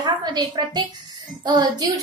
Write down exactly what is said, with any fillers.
ह्यामध्ये प्रत्येक जीव